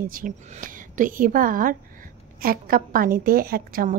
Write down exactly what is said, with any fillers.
নিয়েছি। তো এবার এক কাপ পানিতে এক চামচ